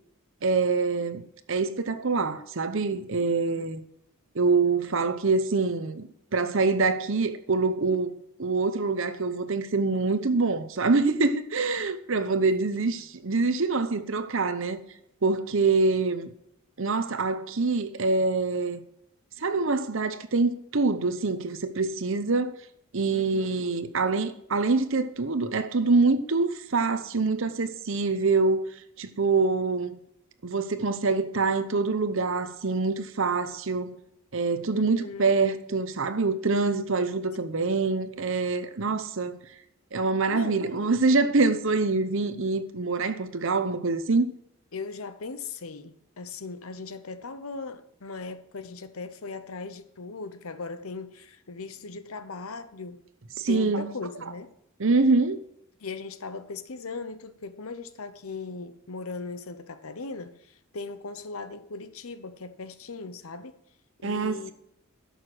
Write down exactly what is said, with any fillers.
é, é espetacular, sabe? É, eu falo que, assim, para sair daqui, o, lu- o, o outro lugar que eu vou tem que ser muito bom, sabe? Para poder desistir, desistir não, assim, trocar, né? Porque, nossa, aqui é, sabe uma cidade que tem tudo, assim, que você precisa e além, além de ter tudo, é tudo muito fácil, muito acessível, tipo, você consegue estar em todo lugar, assim, muito fácil, é tudo muito perto, sabe? O trânsito ajuda também, é, nossa, é uma maravilha. Você já pensou em vir e morar em Portugal, alguma coisa assim? Eu já pensei, assim, a gente até tava, uma época a gente até foi atrás de tudo, que agora tem visto de trabalho, tem muita Sim. coisa, né? Uhum. E a gente estava pesquisando e tudo, porque como a gente está aqui morando em Santa Catarina, tem um consulado em Curitiba, que é pertinho, sabe? Ah, sim.